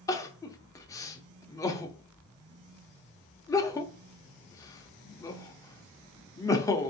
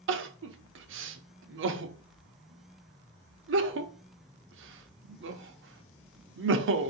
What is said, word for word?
No. No. No. No.